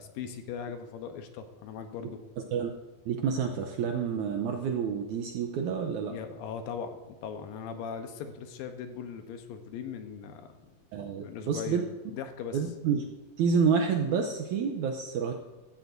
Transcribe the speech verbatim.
سبيسي كده، حاجه في الفضاء، قشطه انا معاك برضو. مثلا ليك مثلا في افلام مارفل ودي سي وكده ولا لا؟ يا اه طبعا طبعا، انا بقى لسه كنت لسه شايف ديدبول فيرس وولفرين من آه، من بص اسبوعين، ديد ضحك بس. ديد سيزون واحد بس فيه بس رهيب.